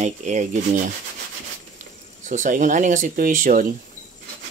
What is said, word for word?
like air good niya. So sa ingon ani nga situation